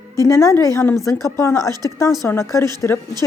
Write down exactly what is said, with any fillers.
Dinlenen reyhanımızın kapağını açtıktan sonra karıştırıp içerisine